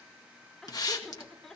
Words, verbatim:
(no speech)